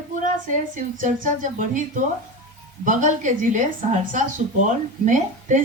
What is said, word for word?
पूरा से शिव चर्चा जब बढ़ी तो बगल के जिले सहरसा, सुपौल में